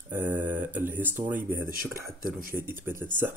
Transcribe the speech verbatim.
الهيستوري بهذا الشكل حتى نشاهد إثباتات السحب